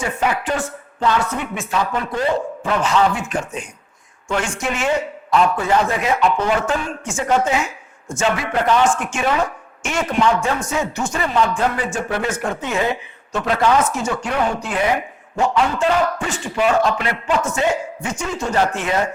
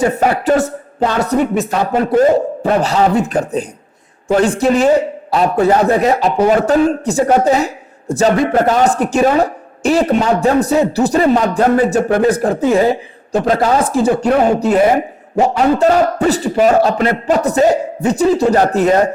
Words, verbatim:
Factors पार्श्विक विस्थापन को प्रभावित करते हैं। तो इसके लिए आपको याद रखें, अपवर्तन किसे कहते हैं? तो जब भी प्रकाश की किरण एक माध्यम से दूसरे माध्यम में जब प्रवेश करती है तो प्रकाश की जो किरण होती है वो अंतरा पृष्ठ पर अपने पथ से विचलित हो जाती है।